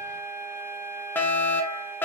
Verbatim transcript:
(no speech)